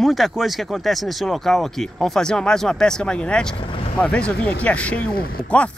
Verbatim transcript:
Muita coisa que acontece nesse local aqui. Vamos fazer uma, mais uma pesca magnética. Uma vez eu vim aqui, achei um, um cofre.